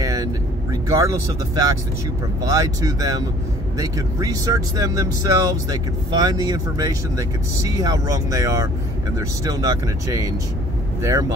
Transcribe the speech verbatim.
And regardless of the facts that you provide to them, they could research them themselves, they could find the information, they could see how wrong they are, and they're still not going to change their mind.